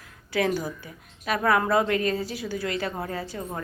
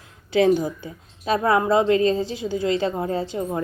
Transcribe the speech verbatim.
Train ধরতে। তারপর আমরাও বেরিয়ে এসেছি, শুধু জয়িতা ঘরে আছে, ও ঘরে